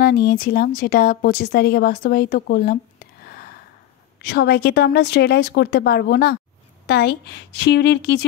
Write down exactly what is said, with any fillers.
নিয়েছিলাম সেটা পঁচিশ তারিখে বাস্তবায়িত করলাম। সবাইকে তো আমরা স্টেরিলাইজ করতে পারবো না, তাই সিউড়ির কিছু